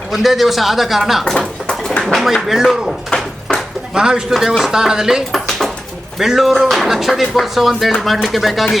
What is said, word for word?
ಒಂದೇ ದಿವಸ ಆದ ಕಾರಣ ನಮ್ಮ ಈ ಬೆಳ್ಳೂರು ಮಹಾವಿಷ್ಣು ದೇವಸ್ಥಾನದಲ್ಲಿ ಬೆಳ್ಳೂರು ಲಕ್ಷದೀಪೋತ್ಸವ ಅಂತೇಳಿ ಮಾಡಲಿಕ್ಕೆ ಬೇಕಾಗಿ